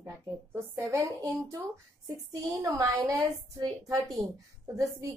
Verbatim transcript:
bracket. So seven into sixteen minus three, thirteen. So this we